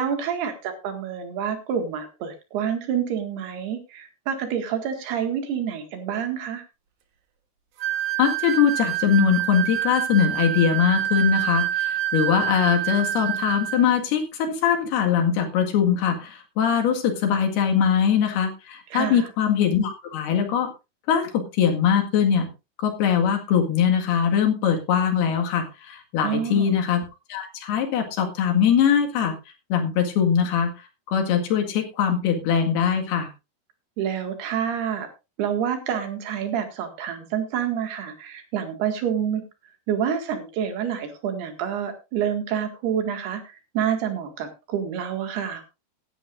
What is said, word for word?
แล้วถ้าอยากจะประเมินว่ากลุ่มอะเปิดกว้างขึ้นจริงไหมปกติเขาจะใช้วิธีไหนกันบ้างคะมักจะดูจากจำนวนคนที่กล้าเสนอไอเดียมากขึ้นนะคะหรือว่าอาจจะสอบถามสมาชิกสั้นๆค่ะหลังจากประชุมค่ะว่ารู้สึกสบายใจไหมนะคะถ้าค่ะมีความเห็นหลากหลายแล้วก็กล้าถกเถียงมากขึ้นเนี่ยก็แปลว่ากลุ่มเนี่ยนะคะเริ่มเปิดกว้างแล้วค่ะหอ๋อลายที่นะคะก็จะใช้แบบสอบถามง่ายๆค่ะหลังประชุมนะคะก็จะช่วยเช็คความเปลี่ยนแปลงได้ค่ะ แล้วถ้าเราว่าการใช้แบบสอบถามสั้นๆนะคะหลังประชุมหรือว่าสังเกตว่าหลายคนเนี่ยก็เริ่มกล้าพูดนะคะน่าจะเหมาะกับกลุ่มเราอะค่ะ